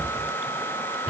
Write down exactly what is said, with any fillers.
(no speech)